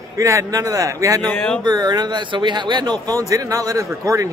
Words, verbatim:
We had none of that. We had yeah. no Uber or none of that. So we had we had no phones. They did not let us record in here.